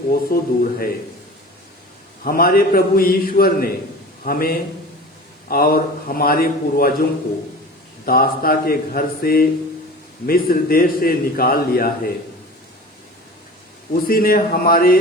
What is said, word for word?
कोसों दूर है। हमारे प्रभु ईश्वर ने हमें और हमारे पूर्वजों को दास्ता के घर से मिस्र देश से निकाल लिया है। उसी ने हमारे